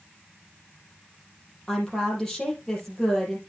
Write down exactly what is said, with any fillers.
I'm proud to shake this good